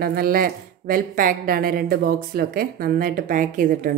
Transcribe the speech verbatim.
നല്ല well packed ആണ്. രണ്ട് ബോക്സിലൊക്കെ നന്നായിട്ട് പാക്ക് ചെയ്തിട്ടുണ്ട്.